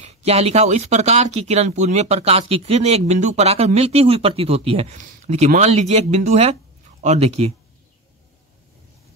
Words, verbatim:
क्या लिखा हो, इस प्रकार की किरण पुंज में प्रकाश की किरण एक बिंदु पर आकर मिलती हुई प्रतीत होती है। देखिए मान लीजिए एक बिंदु है और देखिए